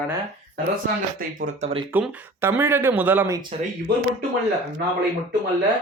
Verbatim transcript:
அரசாங்கத்தை பொறுத்த வரைக்கும் தமிழக முதலமைச்சரை இவர் மட்டுமல்ல, அண்ணாமலை மட்டுமல்ல,